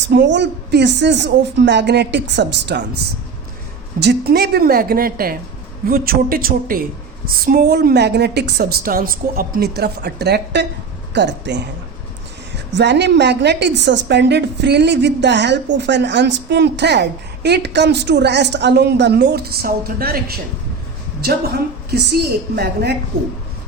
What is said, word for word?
Small pieces of magnetic substance. जितने भी magnet हैं वो छोटे छोटे स्मॉल मैग्नेटिक सब्सटेंस को अपनी तरफ अट्रैक्ट करते हैं। When a magnet is suspended freely with the help of an unspun thread, it comes to rest along the north-south direction. जब हम किसी एक मैग्नेट को